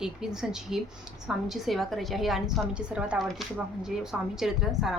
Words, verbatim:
एकवीस दिवसांची ही स्वामींची सेवा करायची आहे आणि स्वामींची सर्वात आवडती सेवा म्हणजे स्वामी चरित्र सारामृत.